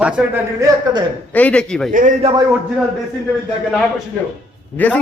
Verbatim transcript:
আচ্ছা এটা নিলে একটা দেন। এইটা কি ভাই? এইটা ভাই অরিজিনাল ড্রেসিং টেবিল দেখেন আকর্ষণীয় ড্রেসিং